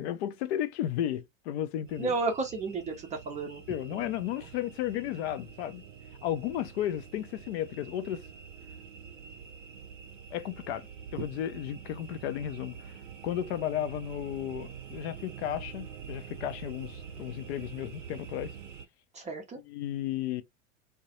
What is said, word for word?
É um pouco que você teria que ver pra você entender. Não, eu consigo entender o que você tá falando. Não é não necessariamente ser organizado, sabe? Algumas coisas têm que ser simétricas, outras... É complicado. Eu vou dizer que é complicado, em resumo. Quando eu trabalhava no... Eu já fui caixa, eu já fui caixa em alguns, alguns empregos meus muito tempo atrás. Certo. E